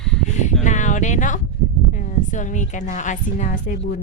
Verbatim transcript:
หนาวเด้เนาะเออช่วงนี้ก็หนาวอาจสิหนาวใส่บุญ